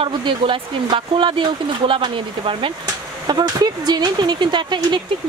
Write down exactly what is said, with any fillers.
শরবত দিয়ে গোলা আইসক্রিম বা কোলা দিয়েও কিন্তু গোলা বানিয়ে দিতে পারবেন। তারপর ফিফথ যিনি তিনি কিন্তু একটা ইলেকট্রিক